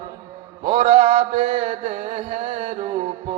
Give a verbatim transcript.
মোরা বেদেহের উপর